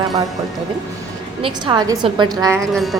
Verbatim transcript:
ಮಾಡ್ಕೊಳ್ತಾ ಇದ್ದೀನಿ. ನೆಕ್ಸ್ಟ್ ಹಾಗೆ ಸ್ವಲ್ಪ ಡ್ರೈ ಆಗಂತ